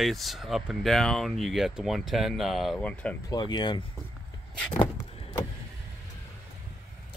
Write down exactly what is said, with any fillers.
Lights up and down. You get the one ten uh, one ten plug-in.